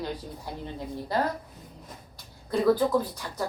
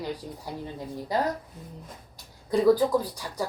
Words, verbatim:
열심히 다니는 데입니다. 음. 그리고 조금씩 작작